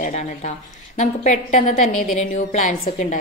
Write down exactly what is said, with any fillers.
ആണ് കേട്ടോ. നമുക്ക് പെട്ടെന്ന് തന്നെ ഇതിന് ന്യൂ പ്ലാന്റ്സ് ഒക്കെ ഉണ്ടായി